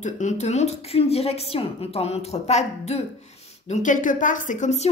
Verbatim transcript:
on te montre qu'une direction, on t'en montre pas deux. Donc quelque part, c'est comme si